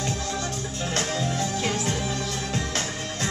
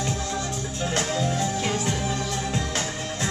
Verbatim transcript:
Tschüss.